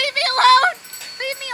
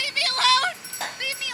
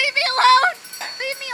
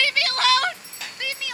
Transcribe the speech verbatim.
Leave me alone! Leave me